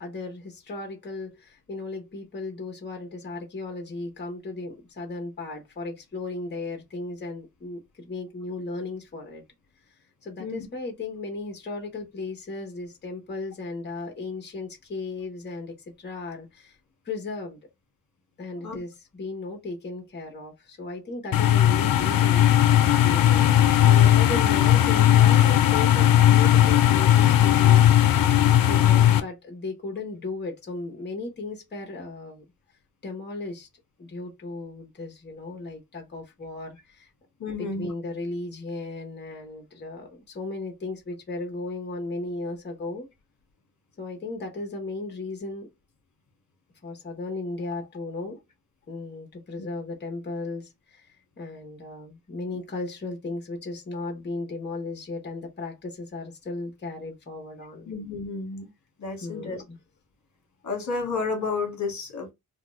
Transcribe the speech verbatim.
other historical, you know, like people, those who are into archaeology, come to the southern part for exploring their things and mm, make new learnings for it. So that is Mm. why I think many historical places, these temples and uh, ancient caves and et cetera are preserved, and it is being no taken care of. So I think that is the main reason. Whereas in North India, like they have beautiful places to be preserved, but they couldn't do it. So many things were uh, demolished due to this, you know, like tug of war Mm-hmm. between the religion and uh, so many things which were going on many years ago. So I think that is the main reason for southern India to know mm, to preserve the temples and uh, many cultural things which is not being demolished yet, and the practices are still carried forward on. Mm-hmm. That's interesting. Hmm. Also, I've heard about this uh,